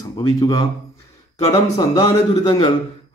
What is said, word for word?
സംഭവിക്കുക. കടം, സന്താന ദുരിതങ്ങൾ,